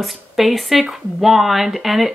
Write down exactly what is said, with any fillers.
Basic wand, and it